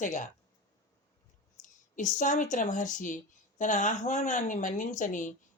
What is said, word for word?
తెగ. విశ్వామిత్ర మహర్షి తన ఆహ్వానాన్ని మన్నించని